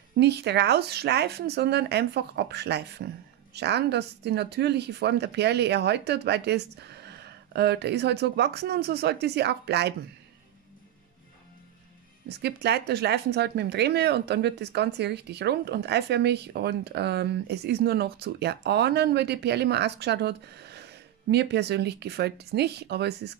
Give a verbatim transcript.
Nicht rausschleifen, sondern einfach abschleifen. Schauen, dass die natürliche Form der Perle erhaltet, weil das, äh, der ist halt so gewachsen und so sollte sie auch bleiben. Es gibt Leute, die schleifen es halt mit dem Dremel und dann wird das Ganze richtig rund und eiförmig und ähm, es ist nur noch zu erahnen, weil die Perle mal ausgeschaut hat. Mir persönlich gefällt das nicht, aber es ist